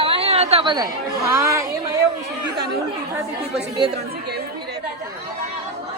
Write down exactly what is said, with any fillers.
અહીંયા હતા બધા. હા એમાં એવું છે ગીતાની ઉલટી થતી હતી પછી બે ત્રણ જગ્યાએ ઊભી રહી.